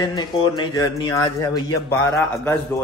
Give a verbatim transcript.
एक और नई जर्नी। आज है भैया बारह अगस्त दो